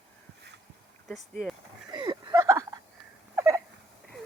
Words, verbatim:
Test dia.